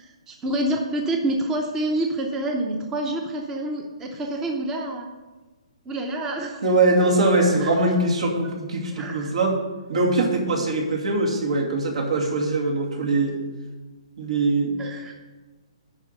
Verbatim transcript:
Je pourrais dire peut-être mes trois séries préférées, mais mes trois jeux préférés, préférés ou là, ouh là là. Ouais, non, ça, ouais, c'est vraiment une question compliquée que je te pose là. Mais au pire, tes trois séries préférées aussi, ouais. Comme ça, t'as pas à choisir dans tous les, les...